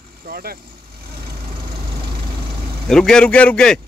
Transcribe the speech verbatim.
रुक गए रुक गए रुक गए